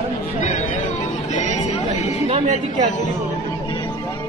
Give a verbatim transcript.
नाम है क्या?